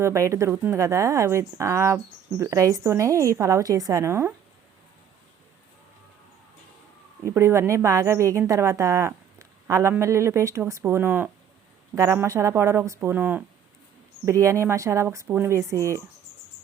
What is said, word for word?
బయట దొరుకుతుంది కదా, అవి ఆ రైస్తోనే ఈ పలావ్ చేశాను. ఇప్పుడు ఇవన్నీ బాగా వేగిన తర్వాత అల్లం వెల్లుల్లి పేస్ట్ ఒక స్పూను, గరం మసాలా పౌడర్ ఒక స్పూను, బిర్యానీ మసాలా ఒక స్పూన్ వేసి